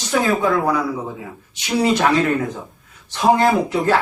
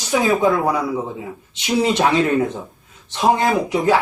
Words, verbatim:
특수성 효과를 원하는 거거든요. 심리 장애로 인해서. 성의 목적이